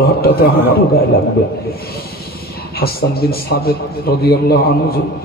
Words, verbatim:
হারটা তো আমারও গায়ে লাগবে। হাসান বিন সাবিত রাদিয়াল্লাহু আনহু